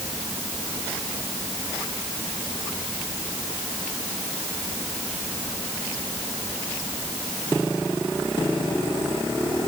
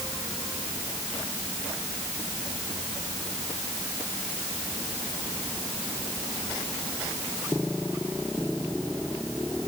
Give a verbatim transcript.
(no speech)